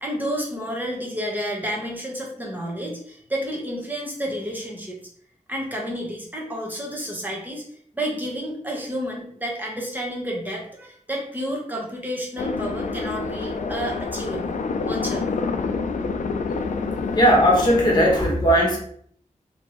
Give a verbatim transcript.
and those moral di- uh, dimensions of the knowledge that will influence the relationships and communities and also the societies by giving a human that understanding a depth that pure computational power cannot be uh, achievable. What's your point? Yeah, absolutely right. Your points